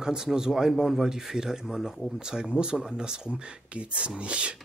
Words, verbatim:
Man kann es nur so einbauen, weil die Feder immer nach oben zeigen muss und andersrum geht es nicht.